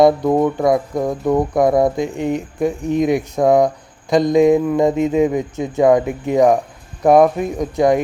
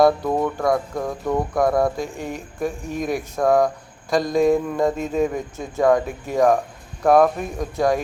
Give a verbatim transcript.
ਦੋ ਟਰੱਕ, ਦੋ ਕਾਰਾਂ ਤੇ ਇੱਕ ਈ ਰਿਕਸ਼ਾ ਥੱਲੇ ਨਦੀ ਦੇ ਵਿੱਚ ਜਾ ਡਿੱਗਿਆ। ਕਾਫੀ ਉਚਾਈ